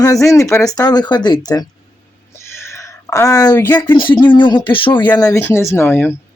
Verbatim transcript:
В магазин і перестали ходити. А як він сьогодні в нього пішов, я навіть не знаю.